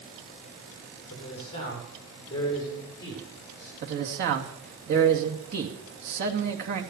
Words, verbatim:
But to the south, there is D. But to the south, there is D, suddenly occurring